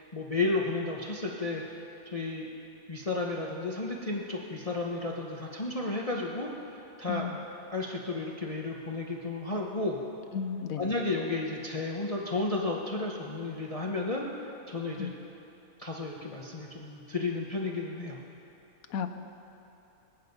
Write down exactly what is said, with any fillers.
뭐 메일로 보낸다고 쳤을 때 저희 윗사람이라든지 상대팀 쪽 윗사람이라든지 다 참조를 해가지고 다 알 수 있도록 이렇게 메일을 보내기도 하고 음, 만약에 이게 이제 제 혼자 저 혼자서 처리할 수 없는 일이다 하면은 저는 이제 가서 이렇게 말씀을 좀 드리는 편이기는 해요. 아